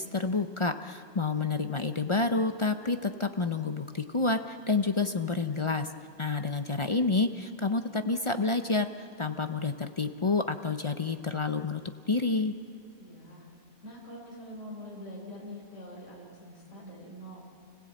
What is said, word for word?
terbuka, mau menerima ide baru tapi tetap menunggu bukti kuat dan juga sumber yang jelas. Nah, dengan cara ini kamu tetap bisa belajar tanpa mudah tertipu atau jadi terlalu menutup diri. Nah, kalau misalnya mau mulai belajar nih teori alam semesta dari nol,